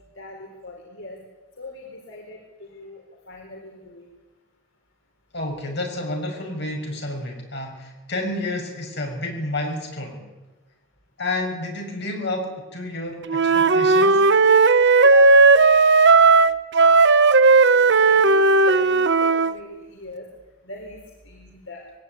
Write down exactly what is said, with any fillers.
Darling for years. So we decided to finally do it. Okay, that's a wonderful way to celebrate. Uh, ten years is a big milestone. And did it live up to your expectations? It did. It was spent those eight years, the history, the